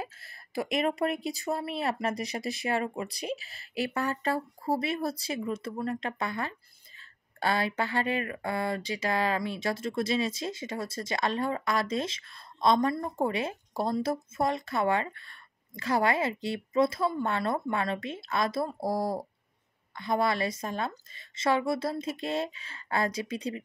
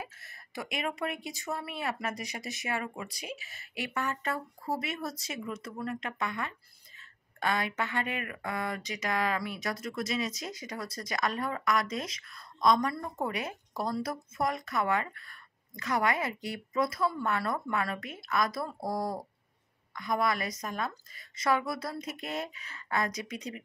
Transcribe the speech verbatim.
তো এর উপরে কিছু আমি আপনাদের সাথে শেয়ারও করছি। এই পাহাড়টাও খুবই হচ্ছে গুরুত্বপূর্ণ একটা পাহাড়। এই পাহাড়ের যেটা আমি যতটুকু জেনেছি সেটা হচ্ছে যে আল্লাহর আদেশ অমান্য করে গন্ধক ফল খাওয়ার খাওয়ায় আর কি প্রথম মানব মানবী আদম ও হাওয়া আলাইহিস সালাম স্বর্গোদ্যান থেকে যে পৃথিবী